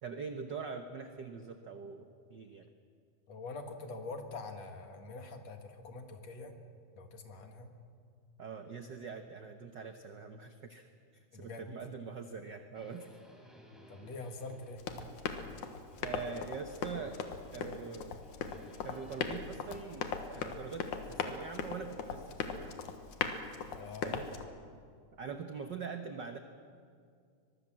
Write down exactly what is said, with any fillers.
طب ايه بتدور على منح فين بالظبط او ايه يعني؟ هو انا كنت دورت على المنحه بتاعت الحكومه التركيه، لو تسمع عنها. اه يا سيدي، انا قدمت عليها في ثانويه عامه على فكره. بس كنت بجد؟ مقدم بهزر يعني اه طب ليه هزرت ليه؟ آه، يا اسطى كانوا كانوا طالبين اصلا درجات في ثانويه عامه، وانا كنت لسه في ثانويه عامه. اه. انا كنت المفروض اقدم بعدها.